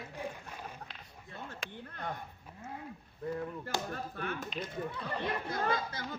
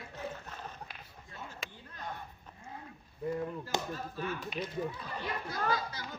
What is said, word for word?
สองนาทีนะเบลลูกจะตีเพชรเลย